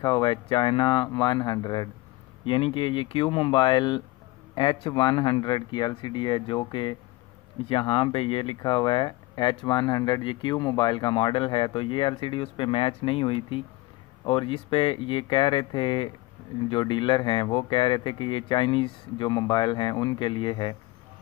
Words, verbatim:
लिखा हुआ है चाइना वन हंड्रेड, यानी कि ये Q mobile H one hundred की एलसीडी है, जो कि यहाँ पे ये लिखा हुआ है एच वन हंड्रेड, ये क्यू मोबाइल का मॉडल है। तो ये एलसीडी उस पर मैच नहीं हुई थी, और जिस पे ये कह रहे थे जो डीलर हैं वो कह रहे थे कि ये चाइनीज़ जो मोबाइल हैं उनके लिए है।